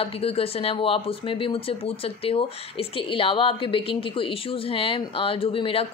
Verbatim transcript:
आपकी कोई क्वेश्चन है वो आप उसमें भी मुझसे पूछ सकते हो। इसके अलावा आपके बेकिंग की कोई इश्यूज़ हैं, जो भी मेरा